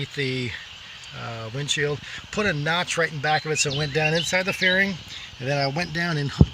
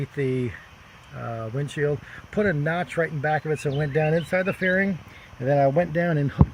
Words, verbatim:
the uh, windshield, put a notch right in back of it so it went down inside the fairing, and then I went down and hooked